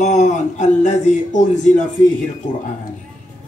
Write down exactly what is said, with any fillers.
الذي أنزل فيه القرآن